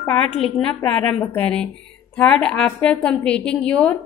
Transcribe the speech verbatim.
Part लिखना प्रारंभ करें। Third, after completing your